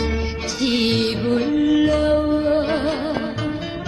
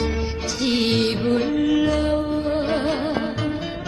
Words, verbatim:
chỉ buồn lâu